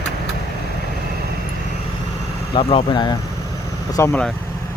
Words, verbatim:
รับเราไปไหนอะเขาซ่อมอะไร